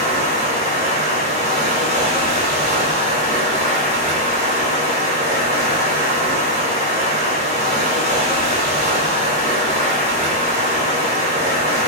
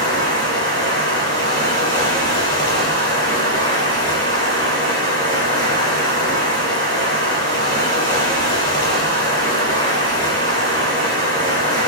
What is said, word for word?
(no speech)